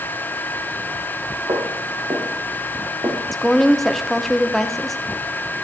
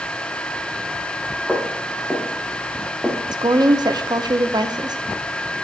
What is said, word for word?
Scorning such cultural devices.